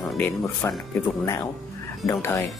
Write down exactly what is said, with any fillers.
đến một phần cái vùng não, đồng thời